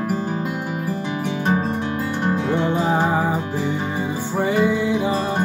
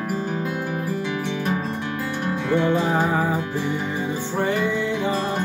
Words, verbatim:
Well, I've been afraid of